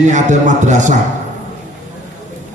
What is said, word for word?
Ini ada madrasah